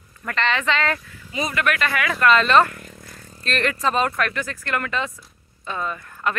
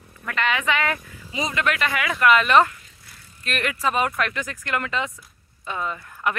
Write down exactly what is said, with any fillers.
But as I moved a bit ahead, it's about five to six kilometers uh, away.